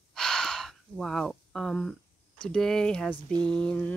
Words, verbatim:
Wow, um, today has been